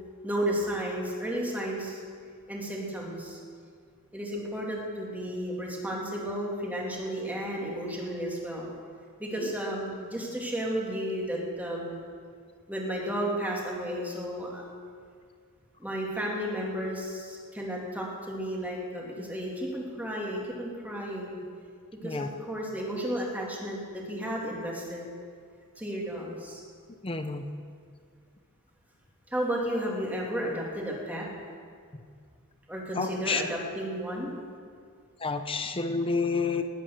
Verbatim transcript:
known as signs, early signs and symptoms. It is important to be responsible financially and emotionally as well. Because um, just to share with you that um, when my dog passed away, so uh, my family members cannot talk to me like uh, because I keep on crying, keep on crying. Because Yeah. of course the emotional attachment that you have invested to your dogs. Mm-hmm. How about you? Have you ever adopted a pet or consider Ouch. adopting one? Actually,